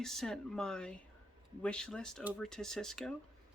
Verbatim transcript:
sent my wish list over to Cisco.